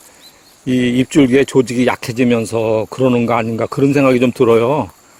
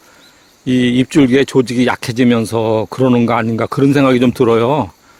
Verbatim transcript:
이 입줄기의 조직이 약해지면서 그러는 거 아닌가 그런 생각이 좀 들어요.